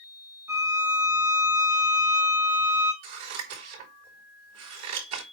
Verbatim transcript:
(no speech)